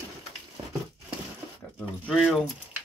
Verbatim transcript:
Got the little drill.